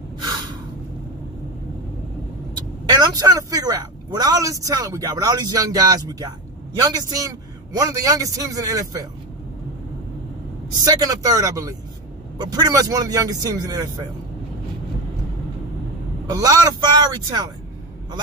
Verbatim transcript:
And I'm trying to figure out, with all this talent we got, with all these young guys we got, youngest team, one of the youngest teams in the N F L. Second or third, I believe. But pretty much one of the youngest teams in the N F L. A lot of fiery talent.